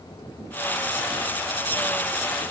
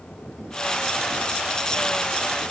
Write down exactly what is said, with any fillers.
(no speech)